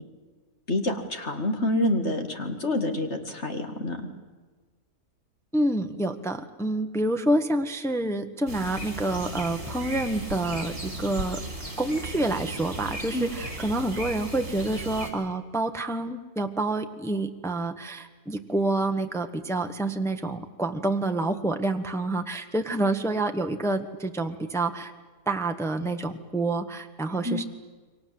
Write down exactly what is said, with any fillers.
比较常烹饪的、常做的这个菜肴呢？嗯，有的。嗯，比如说像是就拿那个呃烹饪的一个工具来说吧，就是嗯可能很多人会觉得说，呃，煲汤要煲一呃一锅那个比较像是那种广东的老火靓汤哈，就可能说要有一个这种比较大的那种锅，然后是嗯